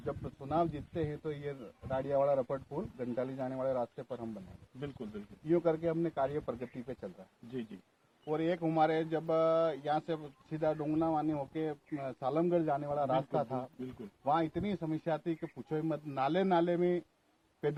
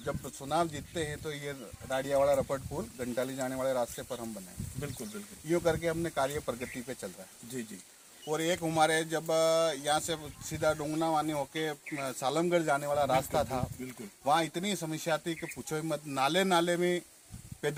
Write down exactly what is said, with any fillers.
जब चुनाव जीतते हैं तो ये राडियावाड़ा रपट पुल घंटाली जाने वाले रास्ते पर हम बनाएंगे। बिल्कुल बिल्कुल, यूँ करके हमने कार्य प्रगति पे चल रहा है। जी जी। और एक हमारे जब यहाँ से सीधा डोंगना वानी होके सालमगढ़ जाने वाला रास्ता था, बिल्कुल वहाँ इतनी समस्या थी कि पूछो मत। नाले नाले में